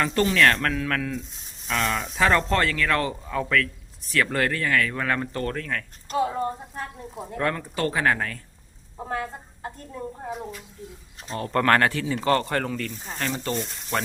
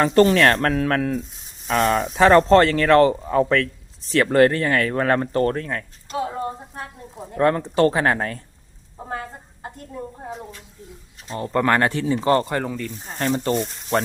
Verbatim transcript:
กวางตุ้งเนี่ยมันมันอ่าถ้าเราเพาะอย่างนี้เราเอาไปเสียบเลยหรือยังไงเวลามันโตหรือยังไงก็รอสักพักหนึ่งก่อนรอมันโตขนาดไหนประมาณสักอาทิตย์หนึ่งค่อยเอาลงดินอ๋อประมาณอาทิตย์หนึ่งก็ค่อยลงดินให้มันโตกว่า